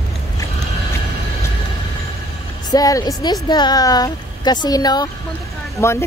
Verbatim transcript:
Sir, is this the casino? Monte Carlo. Monte